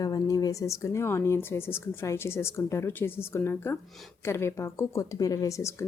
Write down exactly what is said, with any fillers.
అవన్నీ వేసేసుకుని ఆనియన్స్ వేసేసుకుని ఫ్రై చేసేసుకుంటారు. చేసేసుకున్నాక కరివేపాకు కొత్తిమీర వేసేసుకుని